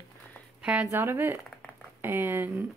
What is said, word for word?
pads out of it, and